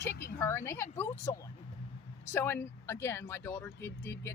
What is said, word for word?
kicking her, and they had boots on. So, and again, my daughter did, did get